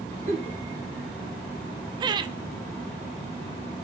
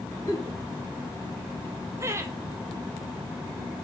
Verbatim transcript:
(no speech)